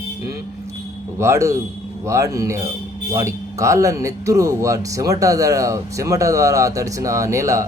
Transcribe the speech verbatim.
వాడు వాడి వాడి కాళ్ళ నెత్తురు వాడి చెమట చెమట ద్వారా తడిసిన ఆ నేల